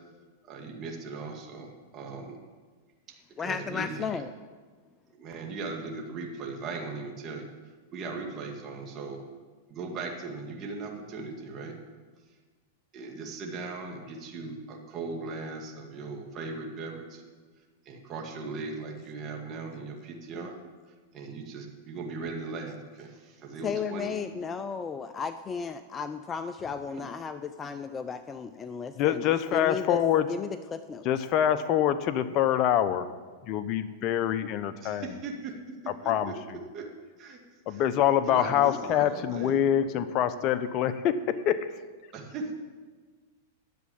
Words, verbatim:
Uh, you missed it also. Um, what happened last night? Man, you gotta look at the replays. I ain't gonna even tell you. We got replays on, so go back to when you get an opportunity, right? And just sit down and get you a cold glass of your favorite beverage and cross your legs like you have now in your P T R, and you just, you're gonna be ready to laugh, okay? Tailor-made, no, I can't. I promise you I will not have the time to go back and, and listen. Just, just fast forward. The, give me the cliff notes. Just fast forward to the third hour. You'll be very entertained. I promise you. It's all about house cats and wigs and prosthetic legs.